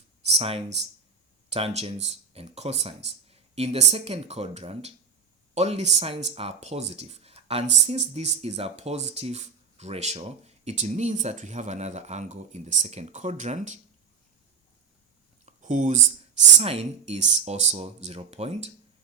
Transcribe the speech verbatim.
sines, tangents, and cosines. In the second quadrant, only sines are positive. And since this is a positive ratio, it means that we have another angle in the second quadrant whose sine is also zero point